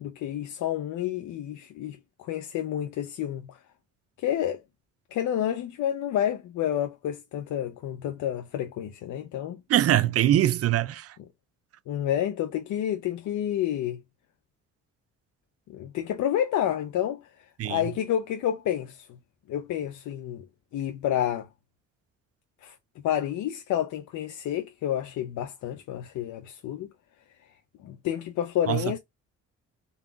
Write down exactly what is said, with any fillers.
do que ir só um e, e- e conhecer muito esse um. Porque, querendo ou não, a gente vai, não vai pra Europa com, esse tanta, com tanta frequência, né? Então, Tem isso, né? né? Então tem que, tem que, tem que aproveitar. Então, aí o Sim. que que eu, que que eu penso? Eu penso em ir para Paris, que ela tem que conhecer, que eu achei bastante, mas eu achei absurdo. Tem que ir para Nossa, Florença.